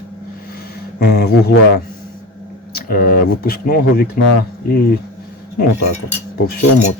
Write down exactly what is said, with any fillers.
вугла випускного вікна і ну, так от, по всьому,